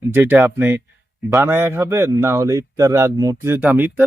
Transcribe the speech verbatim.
যেটা আপনি বানায়া খাবেন, না হলে ইফতার আগ মুহূর্তে যেটা আমি ইফতার